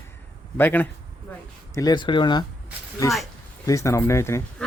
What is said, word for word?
ಬಾಯ್ ಕಣೆ. ಇಲ್ಲೇ ಇರ್ಸ್ಕೊಡಿ ಅಣ್ಣ ಪ್ಲೀಸ್ ಪ್ಲೀಸ್ ನಾನು ಒಬ್ಬನೇ ಹೇಳ್ತೀನಿ.